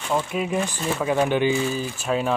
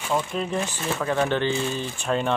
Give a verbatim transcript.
Oke guys, ini paketan dari China